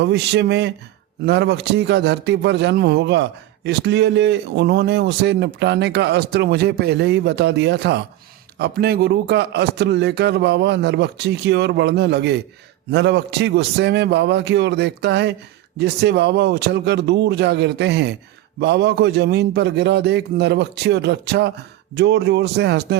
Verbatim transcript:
भविष्य में नरभक्षी का धरती पर जन्म होगा, इसलिए उन्होंने उसे निपटाने का अस्त्र मुझे पहले ही बता दिया था। अपने गुरु का अस्त्र लेकर बाबा नरभक्षी की ओर बढ़ने लगे। नरभक्षी गुस्से में बाबा की ओर देखता है, जिससे बाबा उछलकर दूर जा गिरते हैं। बाबा को जमीन पर गिरा देख नरभक्षी और रक्षा जोर जोर से हंसने